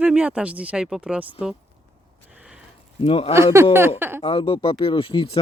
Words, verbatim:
Wymiatasz dzisiaj po prostu. No albo, albo papierośnica.